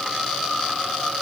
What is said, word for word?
(no speech)